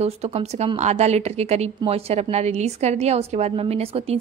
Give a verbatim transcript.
दोस्तों कम से कम आधा लीटर के करीब मॉइस्चर अपना रिलीज़ कर दिया। उसके बाद मम्मी ने इसको तीन